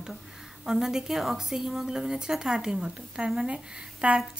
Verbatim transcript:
মতো, অন্যদিকে অক্সিহিমোগ্লোবিনের ছিল থার্টির মতো। তার মানে তার